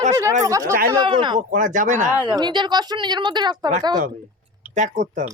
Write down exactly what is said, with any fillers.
প্রকাশ করা যাবে না, নিজের কষ্ট নিজের মধ্যে রাখতে হবে, ত্যাগ করতে হবে।